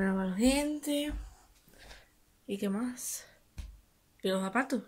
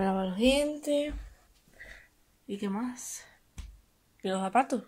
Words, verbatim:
Para la gente. ¿Y qué más? ¿Y los zapatos?